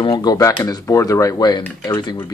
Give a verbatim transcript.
It won't go back in this board the right way, and everything would be